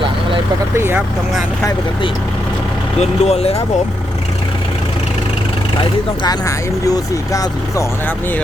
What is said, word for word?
หลังอะไรปกติครับทำงานให้ปกติด่วนๆเลยครับผมใครที่ต้องการหา เอ็ม ยู สี่เก้าศูนย์สอง นะครับนี่